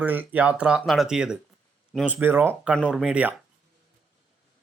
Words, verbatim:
യാത്ര നടത്തിയത്. News bureau, Kannur media.